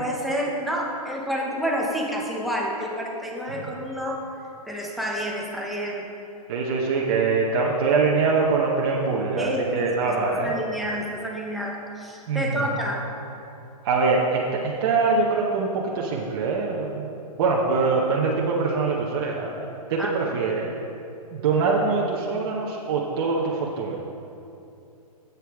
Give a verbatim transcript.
Puede ser, no, el cuarenta, bueno, sí, casi igual, el cuarenta y nueve con uno, pero está bien, está bien. Sí, sí, sí, que estoy alineado con la opinión pública, sí, así que nada más. Estás alineado, estás alineado. Mm. Te toca. A ver, esta, esta yo creo que es un poquito simple, ¿eh? Bueno, pues depende del tipo de persona que tú seas. ¿Qué te ah. prefieres? ¿Donar uno de tus órganos o toda tu fortuna?